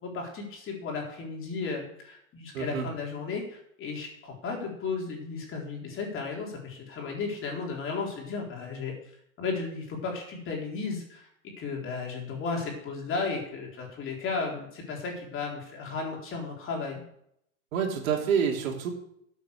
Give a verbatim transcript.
reparti, tu sais, pour l'après-midi, heu, jusqu'à Mmh la fin de mh. la journée et je prends pas de pause de dix quinze minutes. Mais c'est vrai que tu as raison, ça peut être une très bonne idée finalement de vraiment se dire: «Bah, j'ai» en fait, je il faut pas que je culpabilise et que, bah, j'ai droit à cette pause-là et que dans tous les cas, heu, c'est pas ça qui va me faire ralentir mon travail. Ouais, tout à fait et surtout